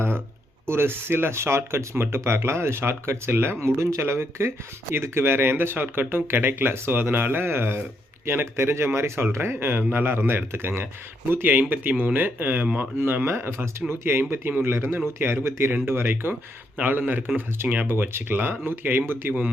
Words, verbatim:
ஒரு சில ஷார்ட்கட்ஸ் மட்டும் பார்க்கலாம். அது ஷார்ட்கட்ஸ் இல்லை, முடிஞ்ச அளவுக்கு இதுக்கு வேறு எந்த ஷார்ட்கட்டும் கிடைக்கல. ஸோ அதனால் எனக்கு தெரிஞ்ச மாதிரி சொல்கிறேன், நல்லா இருந்தால் எடுத்துக்கோங்க. நூற்றி ஐம்பத்தி மூணு மா நம்ம ஃபஸ்ட்டு நூற்றி ஐம்பத்தி மூணுலேருந்து நூற்றி அறுபத்தி ரெண்டு வரைக்கும் ஆளுநருக்குன்னு ஃபஸ்ட்டு ஞாபகம் வச்சுக்கலாம். நூற்றி ஐம்பத்தி